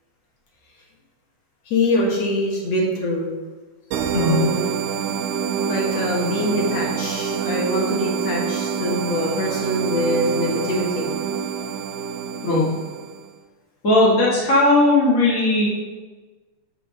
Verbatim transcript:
he or she's been through. Like uh, being attached. I want to be attached to a person with negativity. Oh, well, that's how really